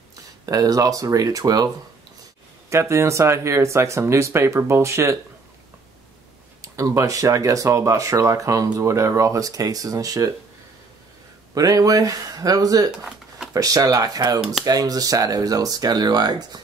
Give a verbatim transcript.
That is also rated twelve. Got the inside here. It's like some newspaper bullshit. And a bunch of shit, I guess, all about Sherlock Holmes or whatever, all his cases and shit. But anyway, that was it for Sherlock Holmes, Games of Shadows, old Scallywags.